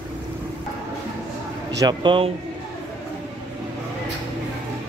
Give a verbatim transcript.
Japão.